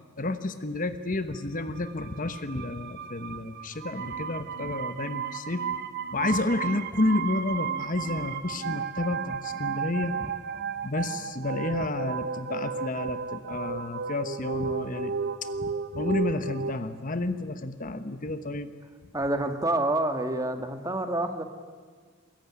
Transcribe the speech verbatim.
رحت اسكندريه كتير، بس زي ما قلت لك ما رحتهاش في ال في ال في الشتاء قبل كده، رحتها دايما في الصيف. وعايز اقول لك ان انا كل مره ببقى عايز اخش المكتبه بتاعت اسكندريه، بس بلاقيها لا بتبقى قافله لا بتبقى فيها صيانه، يعني عمري ما دخلتها. فهل انت دخلتها قبل كده طيب؟ انا دخلتها اه هي دخلتها مره واحده.